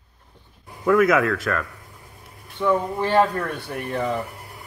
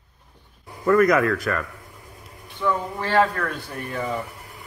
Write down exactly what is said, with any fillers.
What do we got here, Chad? So what we have here is a uh,